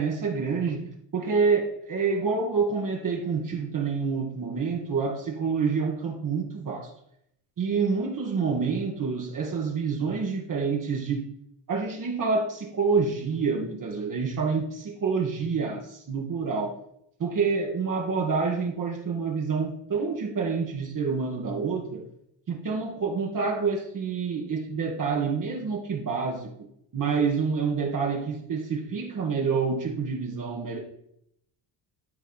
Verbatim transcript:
diferença grande, porque é igual eu comentei contigo também em um outro momento, a psicologia é um campo muito vasto. E em muitos momentos, essas visões diferentes de. A gente nem fala psicologia muitas vezes, a gente fala em psicologias, no plural. Porque uma abordagem pode ter uma visão tão diferente de ser humano da outra, que se eu não, co- não trago esse, esse detalhe, mesmo que básico, mas um, é um detalhe que especifica melhor o tipo de visão,